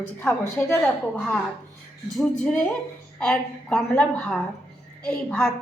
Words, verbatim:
খাবো সেটা দেখো ভাত ঝুরঝুরে এক গামলা ভাত। এই ভাত